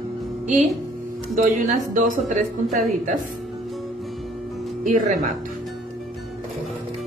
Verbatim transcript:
y doy unas dos o tres puntaditas y remato.